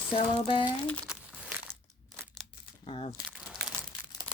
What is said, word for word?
cello bag. Our